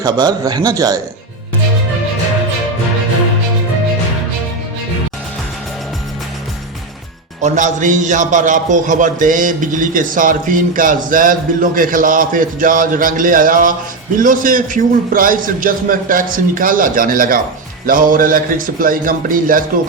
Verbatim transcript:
खबर रह न जाए। और नाजरीन, यहाँ पर आपको खबर दें, बिजली के सार्फिन का ज़ैद बिलों के खिलाफ एहतजाज रंग ले आया। बिलों से फ्यूल प्राइस एडजस्टमेंट टैक्स निकाला जाने लगा। Lahore electric supply company LESCO